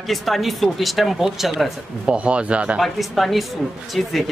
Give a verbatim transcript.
Pakistani suit इस time बहुत चल रहा है सर, बहुत ज्यादा पाकिस्तानी सूट चीज देखिए।